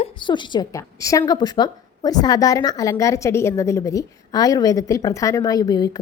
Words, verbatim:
സൂക്ഷിച്ചു വെക്കാം. ശംഖപുഷ്പം ഒരു സാധാരണ അലങ്കാരച്ചെടി എന്നതിലുപരി ആയുർവേദത്തിൽ പ്രധാനമായി ഉപയോഗിക്കുന്ന